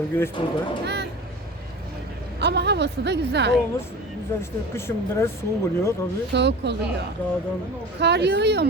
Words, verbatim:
Güneş burada. Ha. Ama havası da güzel. Havamız güzel işte, kışın biraz soğuk oluyor tabii. Soğuk oluyor. Dağdan. Kar yağıyor mu?